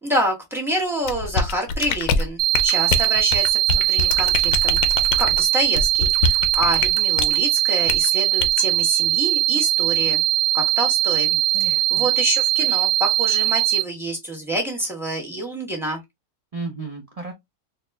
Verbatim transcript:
Да, к примеру, Захар Прилепин часто обращается к внутренним конфликтам, как Достоевский, а Людмила Улицкая исследует темы семьи и истории, как Толстой. Интересно. Вот еще в кино похожие мотивы есть у Звягинцева и Лунгина. Мгм. Хоро